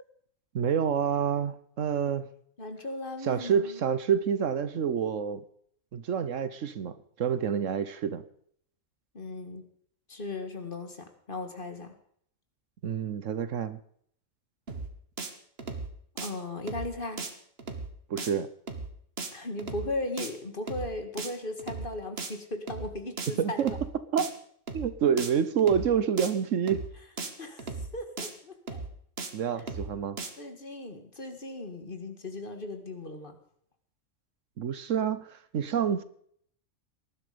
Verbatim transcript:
没有啊，呃，兰州拉想面吗？吃想吃披萨，但是我你知道你爱吃什么，专门点了你爱吃的。嗯，是什么东西啊？让我猜一下。嗯，你猜猜看，嗯，意大利菜。不是？你不会一不会不会是猜不到凉皮就让我一直猜吧？对，没错，就是凉皮。怎么样，喜欢吗？最近最近已经接近到这个地步了吗？不是啊，你上次